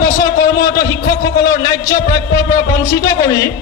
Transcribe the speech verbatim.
বছৰ কৰ্মৰত শিক্ষকসকলৰ ন্যায্য প্ৰাপ্যৰ পৰা বঞ্চিত কৰি